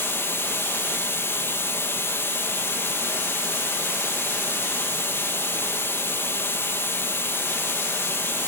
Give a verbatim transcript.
(no speech)